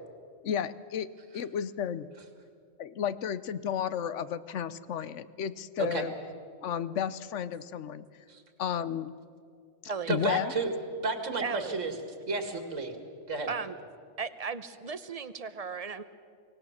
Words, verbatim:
Yeah, it, it was the, like there, it's a daughter of a past client. It's the okay. um, best friend of someone. Um, so back to, back to my Ellie. question is, yes, Lee, go ahead. Um, I, I'm listening to her and I'm